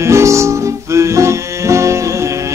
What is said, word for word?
this thing.